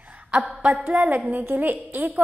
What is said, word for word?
अब पतला लगने के लिए एक